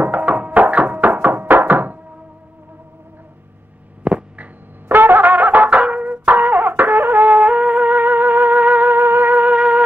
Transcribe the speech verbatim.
(no speech)